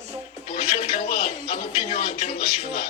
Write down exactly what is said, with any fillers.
Por faire valoir à l'opinion internationale